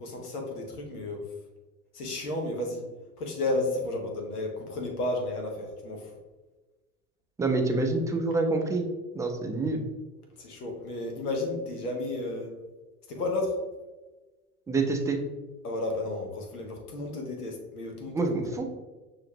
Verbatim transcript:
ressenti ça pour des trucs, mais euh, c'est chiant, mais vas-y. Après, tu dis, ah, vas-y, c'est bon, j'abandonne. Eh, comprenez pas, j'en ai rien à faire, tu m'en fous. Non, mais t'imagines toujours incompris. Non, c'est nul. C'est chaud. Mais imagine, t'es jamais. euh, C'était quoi l'autre? Détesté. Ah voilà, bah non, grosse flemme, genre tout le monde te déteste. Mais euh, tout le monde Moi, je te m'en fous.